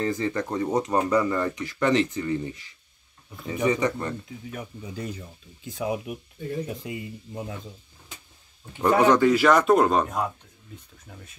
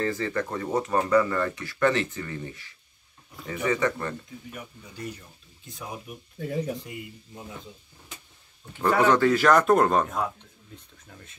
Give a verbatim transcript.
Nézzétek, hogy ott van benne egy kis penicillin is. Nézzétek meg. A dézsától kiszáradott, igen, igen. A szénban az a... Az a dézsától van? Hát biztos nem is.